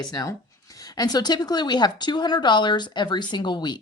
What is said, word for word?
now. And so typically we have two hundred dollars every single week.